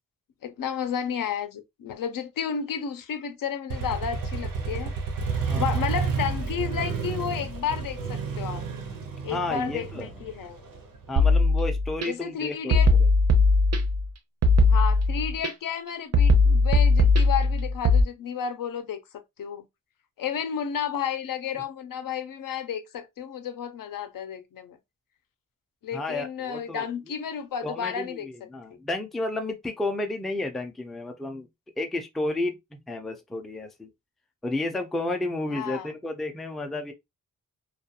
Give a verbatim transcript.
इतना मजा नहीं आया जि- मतलब जितनी उनकी दूसरी पिक्चर है मुझे ज्यादा अच्छी लगती है। व- मतलब डंकी इज लाइक कि वो एक बार देख सकते हो आप, एक हाँ बार ये तो देखने है। की है। हाँ मतलब वो स्टोरी जैसे तुम थ्री देखो इस इडियट, तरह। हाँ थ्री इडियट क्या है, मैं रिपीट में जितनी बार भी दिखा दो, जितनी बार बोलो देख सकती हूँ। इवन मुन्ना भाई, लगे रहो मुन्ना भाई भी मैं देख सकती हूँ, मुझे बहुत मजा आता है देखने में। हाँ यार लेकिन वो तो डंकी में रुपा दोबारा कॉमेडी नहीं देख मूवी है ना। सकती। डंकी मतलब इतनी कॉमेडी नहीं है डंकी में, मतलब एक स्टोरी है बस थोड़ी ऐसी। और ये सब कॉमेडी मूवीज है तो हाँ, इनको देखने में मजा भी।